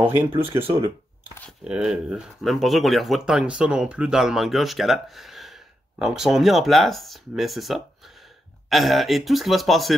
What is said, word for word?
Ils n'ont rien de plus que ça, là. Euh, même pas sûr qu'on les revoit tant que ça non plus dans le manga jusqu'à là. Donc, ils sont mis en place, mais c'est ça. Euh, et tout ce qui va se passer